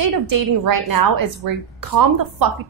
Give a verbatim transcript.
state of dating right now is we calm the fuck